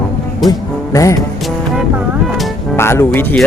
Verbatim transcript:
อุ้ยแม่ป๋ารู้วิธี